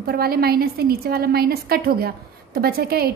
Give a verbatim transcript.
ऊपर वाले माइनस से नीचे वाला माइनस कट हो गया तो बचा क्या